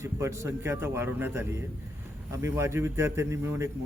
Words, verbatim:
ची पटसंख्या आता वाढवण्यात आली आहे. आम्ही माजी विद्यार्थ्यांनी मिळून एक